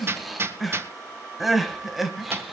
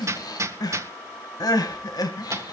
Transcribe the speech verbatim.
(no speech)